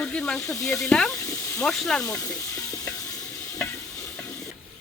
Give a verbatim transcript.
মুরগির মাংস দিয়ে দিলাম মশলার মধ্যে।